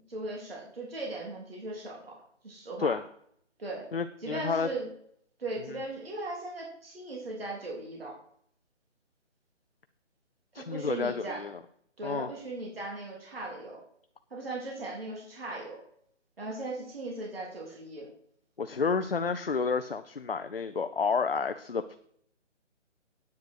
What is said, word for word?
就会省，就这一点上的确省了，就实话。对。对。因为即便是对，即便是因为它现在清一色加九一的。清一色加九一的。对，它不许你加那个差的油，它不像之前那个是差油，然后现在是清一色加九十一。我其实现在是有点想去买那个 R X 的